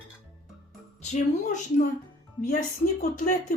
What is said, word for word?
Чи можна м'ясні котлети